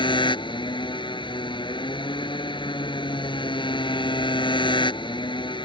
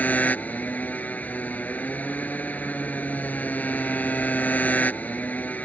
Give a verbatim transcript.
(no speech)